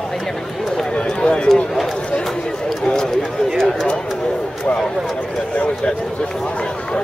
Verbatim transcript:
Well, that was that position.